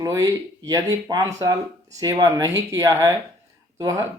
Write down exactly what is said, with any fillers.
employee यदि पाँच साल सेवा नहीं किया है तो वह